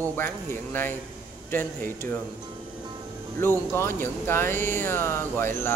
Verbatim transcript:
mua bán hiện nay trên thị trường luôn có những cái uh, gọi là